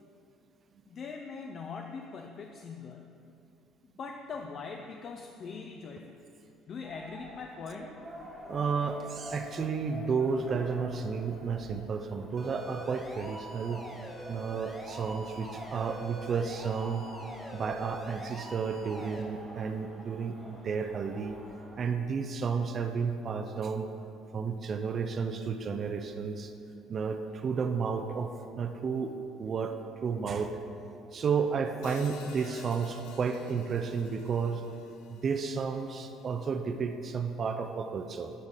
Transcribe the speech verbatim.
They may not be perfect singer, but the vibe becomes very joyful. Do you agree with my point? Uh, actually, those guys are not singing in a simple song. Those are, are quite traditional uh, songs which are which were sung by our ancestor during and during their haldi. And these songs have been passed down from generations to generations uh, through the mouth of uh, through word through mouth. So I find these songs quite interesting because these songs also depict some part of our culture.